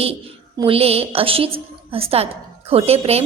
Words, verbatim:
मुले अशीच असतात. खोटे प्रेम